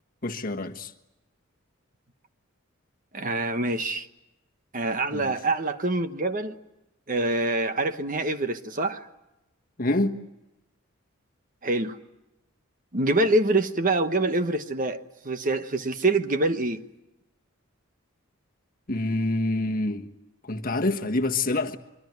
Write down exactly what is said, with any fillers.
خش يا ريس. آه ماشي. آه اعلى ماشي. اعلى قمة جبل. آه عارف ان هي ايفرست صح؟ مم؟ حلو. جبال ايفرست بقى، وجبل ايفرست ده في, س- في سلسلة جبال ايه؟ مم. كنت عارفها دي بس لا.